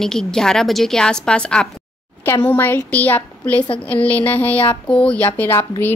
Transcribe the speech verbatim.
कि ग्यारह बजे के आसपास आपको कैमोमाइल टी आप ले सक लेना है या आपको, या फिर आप ग्रीन